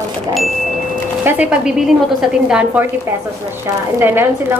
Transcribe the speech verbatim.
So guys, kasi pag bibilin mo to sa tindahan, forty pesos na siya. And then, meron silang